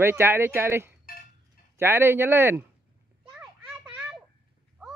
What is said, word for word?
Bây chạy đi, chạy đi. Chạy đi, nhấn lên.